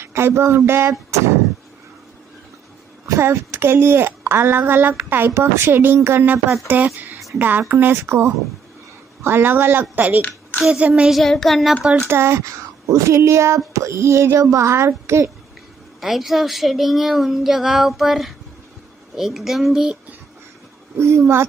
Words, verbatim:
Type of depth, fifth के लिए अलग अलग टाइप ऑफ शेडिंग करने पड़ते हैं, डार्कनेस को अलग अलग तरीके से मेजर करना पड़ता है। उसीलिए आप ये जो बाहर के टाइप्स ऑफ शेडिंग है उन जगहों पर एकदम भी मत